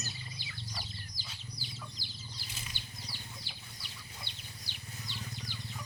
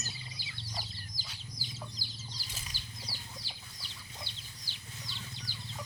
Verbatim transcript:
(no speech)